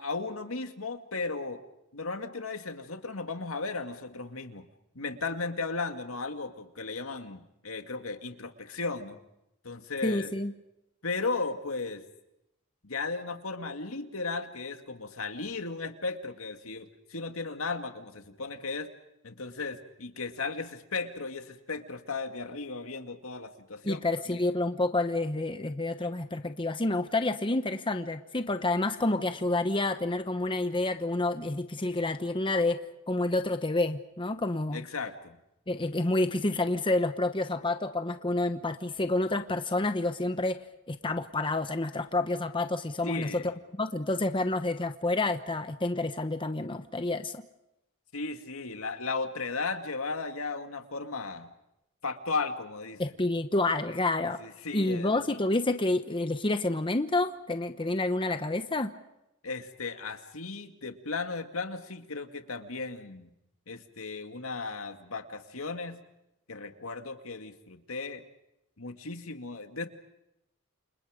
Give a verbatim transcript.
a uno mismo, pero normalmente uno dice, nosotros nos vamos a ver a nosotros mismos, mentalmente hablando, ¿no? Algo que le llaman, eh, creo que, introspección, ¿no? Sí, Entonces, sí. pero pues ya de una forma literal, que es como salir un espectro, que si, si uno tiene un alma, como se supone que es, entonces, y que salga ese espectro y ese espectro está desde arriba viendo toda la Y situación. percibirlo un poco desde, desde otra perspectiva. Sí, me gustaría, sería interesante. Sí, porque además como que ayudaría a tener como una idea que uno es difícil que la tenga de cómo el otro te ve, ¿no? Como Exacto. eh, eh, es muy difícil salirse de los propios zapatos, por más que uno empatice con otras personas, digo, siempre estamos parados en nuestros propios zapatos y somos nosotros Sí. mismos, entonces vernos desde afuera está, está interesante también, me gustaría eso. Sí, sí, la, la otredad llevada ya a una forma factual, como dicen. Espiritual, claro. Sí, sí, ¿Y vos si eh, tuvieses que elegir ese momento, ¿te, te viene alguna a la cabeza? este, así de plano, de plano, sí, creo que también, este, unas vacaciones que recuerdo que disfruté muchísimo. De-